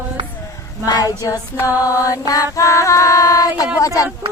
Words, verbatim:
May Diyos noon nakahayag.